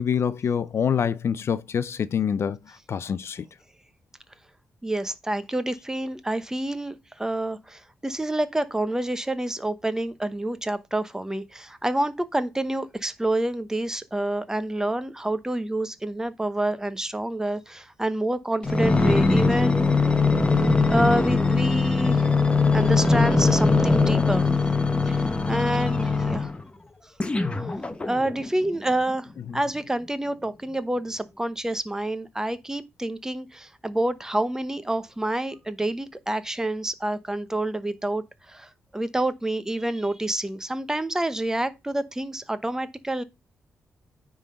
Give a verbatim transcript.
wheel of your own life instead of just sitting in the passenger seat. Yes, thank you, Tiffin. I feel uh, this is like a conversation is opening a new chapter for me. I want to continue exploring this uh, and learn how to use inner power and stronger and more confident way, even uh, we, we understand something deeper. And yeah. Uh, Diffin, uh, as we continue talking about the subconscious mind, I keep thinking about how many of my daily actions are controlled without without me even noticing. Sometimes I react to the things automatically